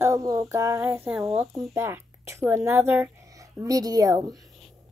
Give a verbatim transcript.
Hello guys, and welcome back to another video.